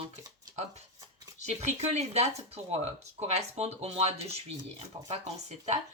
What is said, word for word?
Donc, hop, j'ai pris que les dates pour, euh, qui correspondent au mois de juillet, hein, pour pas qu'on s'étale.